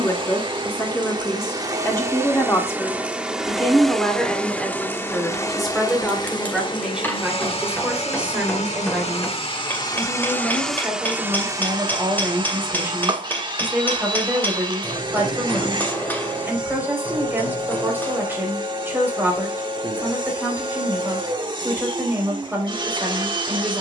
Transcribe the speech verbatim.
Wycliffe, the secular priest, educated at Oxford, began in the latter end of Edward the Third to spread the doctrine of Reformation by his discourses, sermons, and writings, and he made many disciples amongst men of all ranks and stations, as they recovered their liberty, fled from Rome, and protesting against the forced election, chose Robert, son of the Count of Geneva, who took the name of Clement the Seventh, and